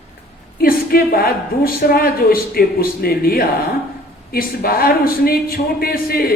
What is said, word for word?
इसके बाद दूसरा जो स्टेप उसने लिया, इस बार उसने छोटे से